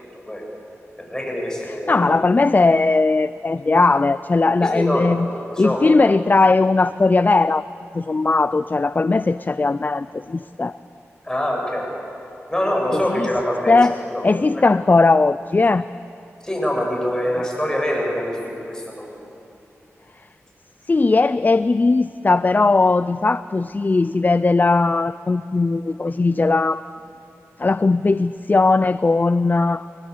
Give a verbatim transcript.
Non è che deve essere... No, ma la Palmese è, è reale, cioè la- Sì, la- sì, no, no, il, lo il so. film ritrae una storia vera, tutto sommato, cioè la Palmese c'è realmente, esiste. Ah, ok. No, no, lo so che c'è la Esiste, Palmese, no. esiste ancora oggi, eh. Sì, no, ma dico, è una storia vera che mi spiego questa cosa. Sì, è, è rivista, però di fatto sì, si vede la, com- come si dice, la, la competizione con